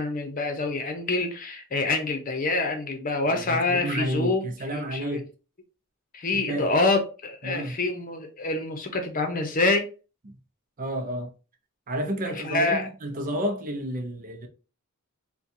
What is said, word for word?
أعمل بقى زاوية أنجل، آآ أنجل ضيّقة، أنجل بقى يا واسعة، سلام في عليك، يا zoom سلام مش عارف عليك. في أنت إضاءات، آآ آه. في م الموسيقى تبقى عاملة إزاي. آه، آه. على فكرة أنت ف ذوّقت أنت ذوّقت لل لل